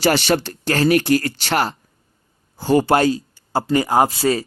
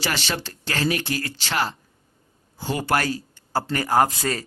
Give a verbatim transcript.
सच्चा शब्द कहने की इच्छा हो पाई अपने आप से